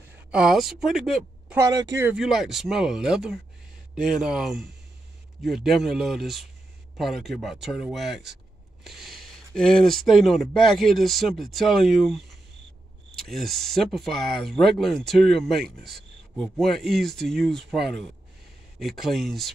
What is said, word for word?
Uh, it's a pretty good product here. If you like the smell of leather, then um, you'll definitely love this product here by Turtle Wax. And it's stating on the back here, just simply telling you it simplifies regular interior maintenance with one easy to use product. It cleans